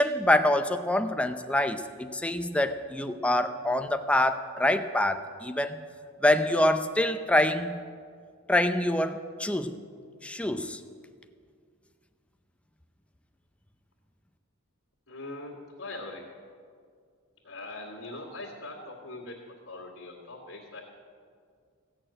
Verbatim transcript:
but also confidence lies. It says that you are on the path, right path, even when you are still trying, trying your choose, shoes. Mm, finally. And, you know, I start talking with authority on topics